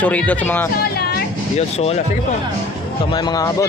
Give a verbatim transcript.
Surido sa mga... Yun, solar. Sige po. Ito may mga abot.